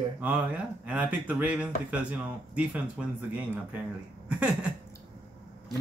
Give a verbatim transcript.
Oh yeah, and I picked the Ravens because, you know, defense wins the game apparently.